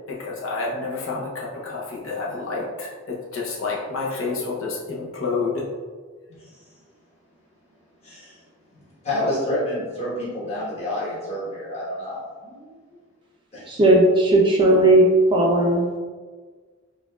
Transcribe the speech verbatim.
because I've never found a cup of coffee that I've liked. It's just like my face will just implode. Pat was threatening to throw people down to the audience earlier. I don't know. Should, should Shirley fall in